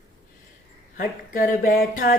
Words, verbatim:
हट कर बैठा